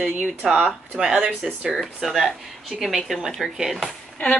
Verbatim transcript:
to Utah to my other sister so that she can make them with her kids. And they're